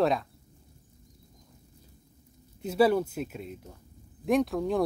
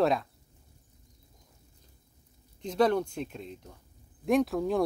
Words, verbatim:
Allora, ti svelo un segreto. Dentro ognuno